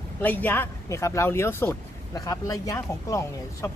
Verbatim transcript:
ระยะนี่ครับเราเลี้ยวสุดนะครับระยะของกล่องเนี่ยเฉ